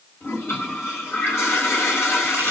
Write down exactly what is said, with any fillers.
(no speech)